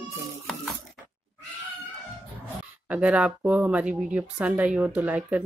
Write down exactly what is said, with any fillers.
देने के लिए। अगर आपको हमारी वीडियो पसंद आई हो तो लाइक कर